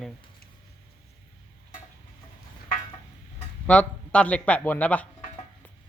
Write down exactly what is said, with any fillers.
เราตัดเหล็กแปะบนได้ปะ